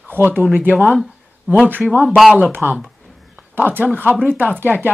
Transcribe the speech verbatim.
खोतून दिवान वो बाल फंब तथ खबरी तथ क्या